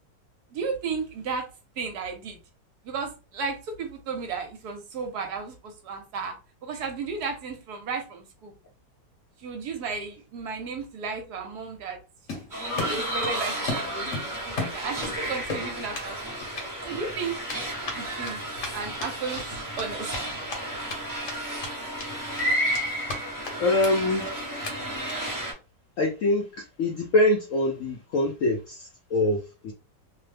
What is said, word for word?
Do you think that thing that I did, because like two people told me that it was so bad, I was supposed to answer her because she has been doing that thing from right from school. She would use my my name to lie to her mom that she she suspected that she did those things and things like that, and she still continues even after school. So do you think it is an absolute honesty? Um, I think it depends on the context of it.